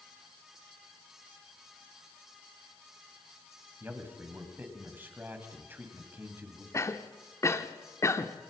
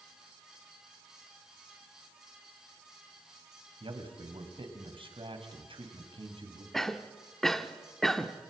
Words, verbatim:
The other three were bitten or scratched and treatment came too late.